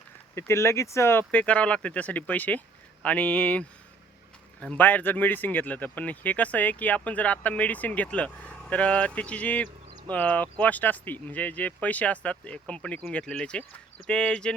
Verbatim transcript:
तर ते लगेच पे करावं लागतं त्यासाठी पैसे, आणि बाहेर जर मेडिसिन घेतलं तर. पण हे कसं आहे की आपण जर आत्ता मेडिसिन घेतलं तर त्याची जी कॉस्ट असती, म्हणजे जे पैसे असतात कंपनीकडून घेतलेल्याचे, तर ते जे